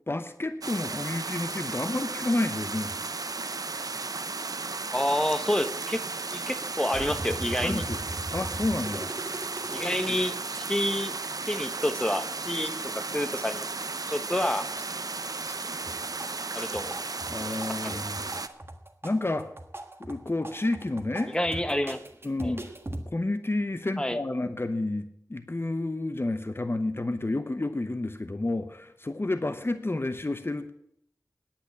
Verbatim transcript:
バスケットのコミュニティのチームってあんまり聞かないんですね。ああ、そうです。結結構ありますよ、意外に。あ、そうなんだ。意外に月月に一つは、月とか空とかに一つはあると思う。あ、なんかこう地域のね、意外にあります。うん、はい、コミュニティセンターなんかに行くじゃないですか、たまにたまにとよくよく行くんですけども、そこでバスケットの練習をしてる